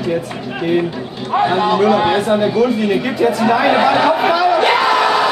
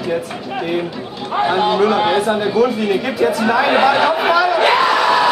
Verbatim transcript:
Jetzt den Andi Müller, der ist an der Grundlinie, gibt jetzt hinein, der Ball, Kopfball!